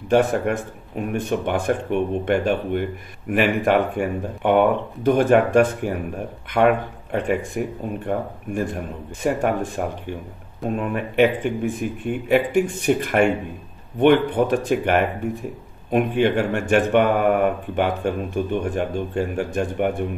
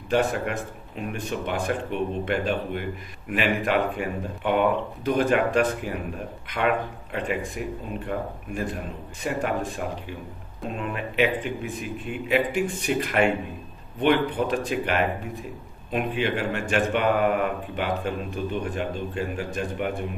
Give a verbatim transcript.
दस अगस्त उन्नीस सौ बासठ को वो पैदा हुए नैनीताल के अंदर और दो हज़ार दस के अंदर हार्ट अटैक से उनका निधन हो गया। सैतालीस साल की उम्र। उन्होंने एक्टिंग भी सीखी, एक्टिंग सिखाई भी। वो एक बहुत अच्छे गायक भी थे। उनकी अगर मैं जज्बा की बात करूं तो दो हज़ार दो के अंदर जज्बा जो